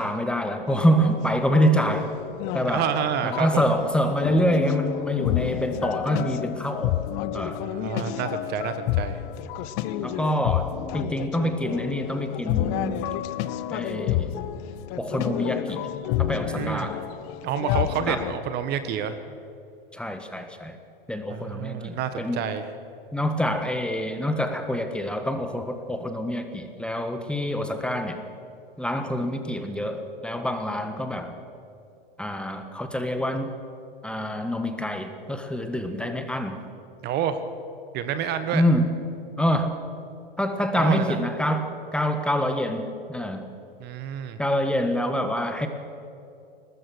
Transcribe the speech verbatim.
าไม่ได้แล้วเพราะไฟก็ไม่ได้จ่ายแต่แบบก็เสิร์ฟเสิร์ฟมาเรื่อยๆอย่างเงี้ยมันมาอยู่ในเป็นโต๊ะก็มีเป็นข้าวอบน่าสนใจน่าสนใจแล้วก็จริงๆต้องไปกินในนี่ต้องไปกินไอ้โอโคโนมิยากิถ้าไปโอซาก้าอ๋อเขาเขาเด่นโอโคโนมิยากิเหรอใช่ใช่ใช่เด่นโอโคโนมิยากิน่าสนใจนอกจากไอ้นอกจากทาโกยากิแล้วต้องโอโคโอโคโนมิยากิแล้วที่โอซาก้าเนี่ยร้านโอโคโนมิยากิมันเยอะแล้วบางร้านก็แบบอ่าเขาจะเรียกว่าอ่าโนมิไกก็คือดื่มได้ไม่อั้นโอ้ดื่มได้ไม่อั้นด้วยเออถ้าถ้าจำไม่ผิดนะเก้าเก้าเก้าร้อยเยนเออเก้าร้อยเยนแล้วแบบว่าให้